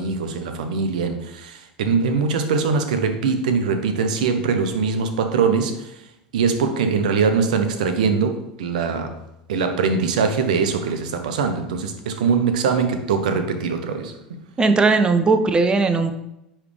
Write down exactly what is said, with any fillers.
amigos, en la familia, en, en, en muchas personas que repiten y repiten siempre los mismos patrones, y es porque en realidad no están extrayendo la, el aprendizaje de eso que les está pasando. Entonces es como un examen que toca repetir otra vez. Entran en un bucle, viven en un